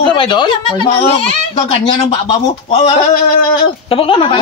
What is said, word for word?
Cái bài đổi. Con cần nha ông bà bà mua. Tao bắt nó mà